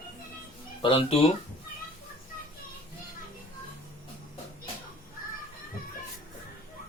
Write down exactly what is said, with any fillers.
परंतु